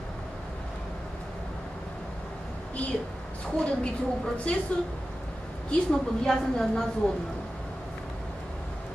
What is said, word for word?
І сходинки цього процесу тісно пов'язані одна з одною.